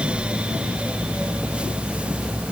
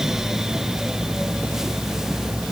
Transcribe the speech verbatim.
(no speech)